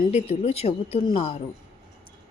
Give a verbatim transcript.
పండితులు చెబుతున్నారు.